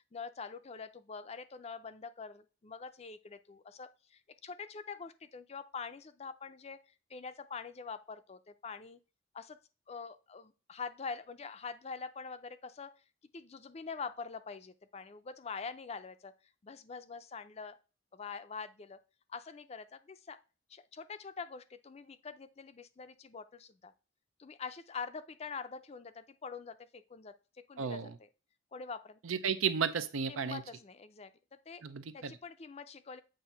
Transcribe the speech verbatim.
नळ चालू ठेवलाय तू बघ, अरे तो नळ बंद कर, मगच ये इकडे तू. असं एक छोट्या-छोट्या गोष्टीतून किंवा पाणीसुद्धा आपण जे पिण्याचं पाणी जे वापरतो, ते पाणी असंच अ, अ, हात धुवायला म्हणजे हात धुवायला पण वगैरे कसं किती जुजबीने वापरलं पाहिजे ते पाणी. उगाच वाया नाही घालवायचं. भस, भस, भस सांडलं, वा वाहत गेलं, असं नाही करायचं. अगदी सा छ छोट्या-छोट्या गोष्टी तुम्ही विकत घेतलेली बिसलरीची बॉटलसुद्धा तुम्ही अशीच अर्धं पिता आणि अर्धं ठेवून देता. ती पडून जाते, फेकून जाते फेकून दिल्या हो. जाते. कोणी वापरत म्हणजे नाही. काही किंमतच नाहीये पाण्याची. किंमतच नाही. एक्झॅक्टली. तर ते अगदी त्याची खरं. पण किंमत शिकवली